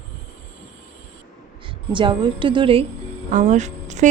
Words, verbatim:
যাব একটু দূরেই আমার